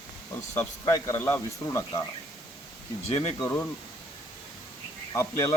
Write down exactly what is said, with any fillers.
पण सबस्क्राईब करायला विसरू नका की जेणेकरून आपल्याला